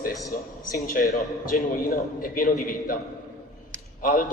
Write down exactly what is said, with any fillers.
stesso, sincero, genuino e pieno di vita. Aldo